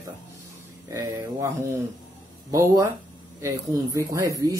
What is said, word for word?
É uma ROM boa, é, com, vem com revista.